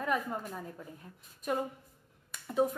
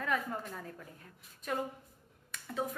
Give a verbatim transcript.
राजमा बनाने पड़े हैं। चलो तो